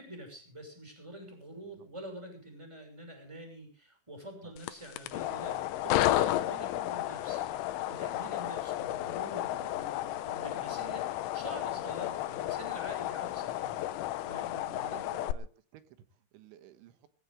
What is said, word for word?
بنفسي، بس مش لدرجة الغرور ولا درجة إن أنا إن أنا أناني وأفضّل نفسي على غيري، لأ، باحترم نفسي، باحترم سِن شعرة صغيرة، الإنسان العاقل عارف سِن تفتكر ال اللي يحط